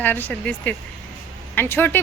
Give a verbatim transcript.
आरशात दिसते आणि छोटे